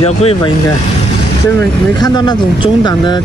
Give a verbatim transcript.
比较贵吧，应该。这没没看到那种中档的